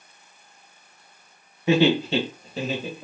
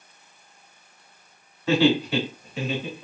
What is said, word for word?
(no speech)